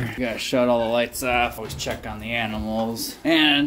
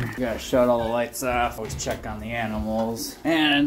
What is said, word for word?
Gotta shut all the lights off. Always check on the animals. And